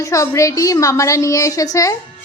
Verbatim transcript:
সব রেডি, মামারা নিয়ে এসেছে।